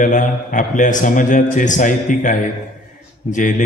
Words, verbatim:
आपल्या समाजात जे साहित्यिक आहेत, जे